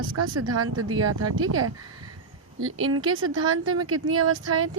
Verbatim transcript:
का सिद्धांत दिया था। ठीक है, इनके सिद्धांत में कितनी अवस्थाएं थी?